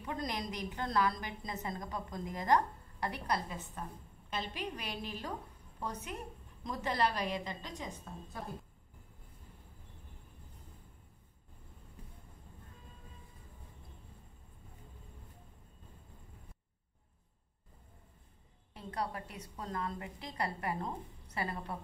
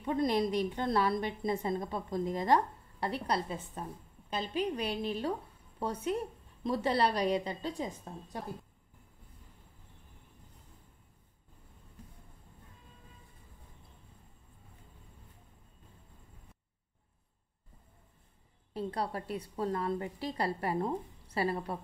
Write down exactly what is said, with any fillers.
ఇప్పుడు నేను దీంట్లో నానబెట్టిన శనగపప్పు ఉంది కదా, అది కలిపేస్తాను. కలిపి వేడి నీళ్ళు పోసి ముద్దలాగా అయ్యేటట్టు చేస్తాను. చెప్పి ఇంకా ఒక టీ స్పూన్ నానబెట్టి కలిపాను శనగపప్పు.